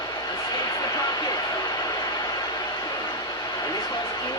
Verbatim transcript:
Escapes the pocket. And this ball's in